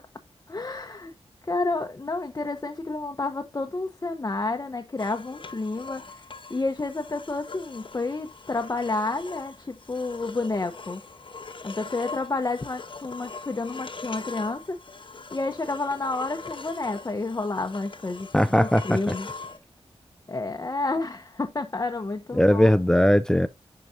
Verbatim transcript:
Cara, não, interessante que ele montava todo um cenário, né? Criava um clima. E às vezes a pessoa, assim, foi trabalhar, né? Tipo, o boneco. A pessoa ia trabalhar de uma, com uma, cuidando uma, de uma criança. E aí chegava lá na hora tinha um boneco. Aí rolavam as coisas. Tipo, é. Era muito Era bom. verdade. É.